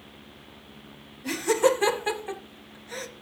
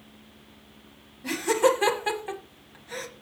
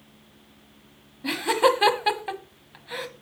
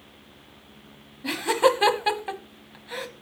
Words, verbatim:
(no speech)